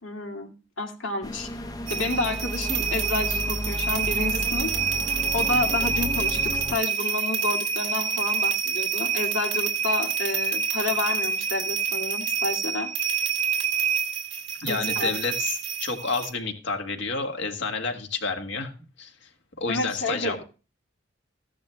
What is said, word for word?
Hımm. Az kalmış. Ya, benim de arkadaşım eczacılık okuyor şu an birinci sınıf. O da daha dün konuştuk, staj bulmanın zorluklarından falan bahsediyordu. Eczacılıkta, eee, para vermiyormuş devlet sanırım stajlara. Yani devlet çok az bir miktar veriyor, eczaneler hiç vermiyor. O Ama yüzden şey staj yap